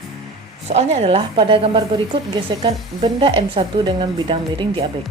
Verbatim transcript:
Soalnya adalah pada gambar berikut gesekan benda M satu dengan bidang miring diabaikan.